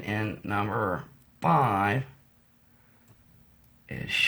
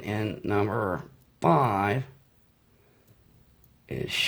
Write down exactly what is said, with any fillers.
And number five is